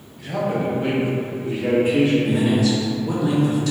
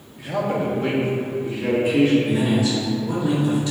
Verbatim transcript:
It happened at length, but he had occasion. The man answered, "What length of time?"